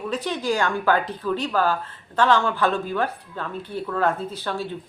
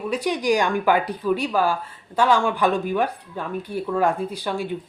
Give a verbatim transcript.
বলেছে যে আমি পার্টি করি বা তারা আমার ভালো ভিউয়ার্স, আমি কি কোনো রাজনীতির সঙ্গে যুক্ত